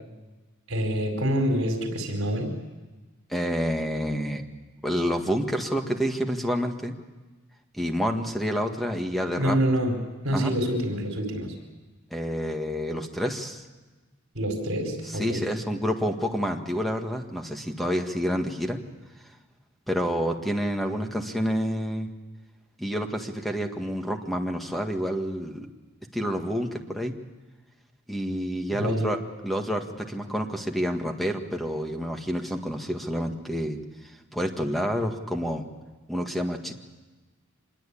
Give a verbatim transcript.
Eh, ¿cómo me habías dicho que se llamaban? Eh, los bunkers son los que te dije principalmente. Y Morn sería la otra. Y ya de No, no, rap. no. No, sí, Ajá. los últimos, los últimos. Eh, los tres. Los tres, ok. Sí, sí, es un grupo un poco más antiguo, la verdad. No sé si todavía siguen de gira. Pero tienen algunas canciones. Y yo lo clasificaría como un rock más o menos suave. Igual estilo los bunkers por ahí. Y ya los Vale. otros, los otros artistas que más conozco serían raperos, pero yo me imagino que son conocidos solamente por estos lados, como uno que se llama Chi-